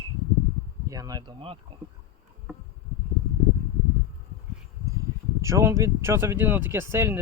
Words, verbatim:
Я знайду матку. Чого це відділено таке сильне?